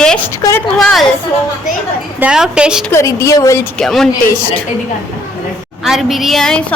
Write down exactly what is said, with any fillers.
Test করে তো বল। দাঁড়াও টেস্ট করি দিয়ে বলছি কেমন টেস্ট। আর বিরিয়ানি